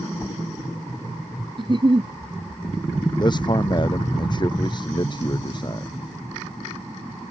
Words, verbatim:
This format of friendship we submit to your design.